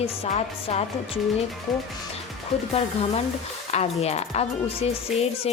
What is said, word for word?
के साथ साथ चूहे को खुद पर घमंड आ गया। अब उसे शेर से